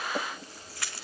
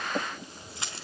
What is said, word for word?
(no speech)